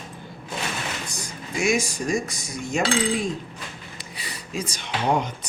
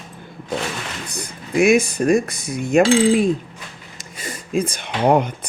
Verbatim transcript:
This looks yummy. It's hot.